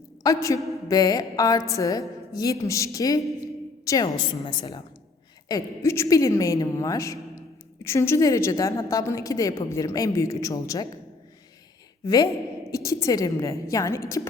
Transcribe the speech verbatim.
A küp B artı yetmiş iki C olsun mesela. Evet, üç bilinmeyenim var. Üçüncü dereceden, hatta bunu iki de yapabilirim. En büyük üç olacak. Ve iki terimli, yani iki